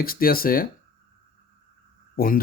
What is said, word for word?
next আছে